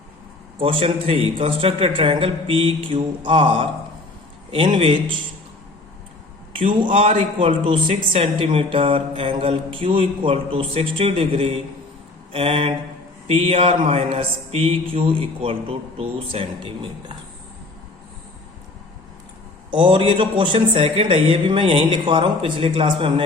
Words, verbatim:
Question three. Construct a triangle P Q R in which Q R equal to six centimeter, angle Q equal to sixty degree and P R minus P Q equal to two centimeter. और ये जो question second है ये भी मैं यहीं लिखवा रहा हूँ, पिछले क्लास में हमने